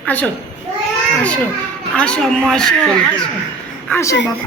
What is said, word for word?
আসো আসো আসো আম্মু আসো আসো আসো বাবা